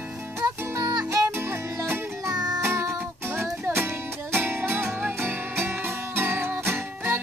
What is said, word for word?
ước mơ em thật lớn lao, mơ đôi tình đừng dối.